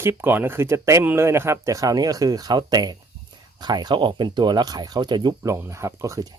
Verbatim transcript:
คลิปก่อนก็คือจะเต็มเลยนะครับแต่คราวนี้ก็คือเขาแตกไข่เขาออกเป็นตัวแล้วไข่เขาจะยุบลงนะครับก็คือ